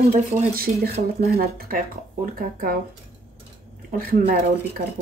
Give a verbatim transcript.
نضيفوا هادشي اللي خلطنا هنا، الدقيق والكاكاو والخماره والبيكربونات.